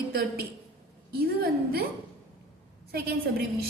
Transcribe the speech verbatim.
Thirty. இது வந்து second subdivision.